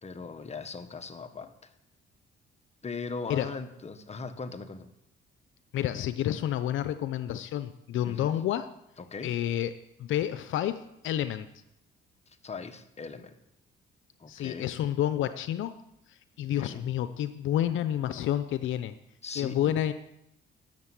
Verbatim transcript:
pero ya son casos aparte. Pero, Mira, ah, entonces, ajá, cuéntame, cuéntame. mira, si quieres una buena recomendación de un Ujú. donghua, Ok, eh, ve Five Element. Five Element. Ok, Sí, es un donghua chino y Dios ujú. mío, qué buena animación que tiene. Qué Sí, buena